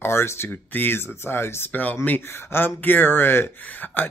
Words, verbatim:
R's two T's, that's how you spell me. I'm Garrett. I